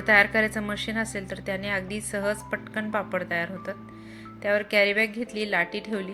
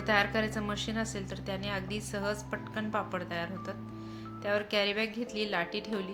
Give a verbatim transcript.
तयार करायचं मशीन असेल तर त्याने अगदी सहज पटकन पापड तयार होतात। त्यावर कॅरी बॅग घेतली, लाटी ठेवली,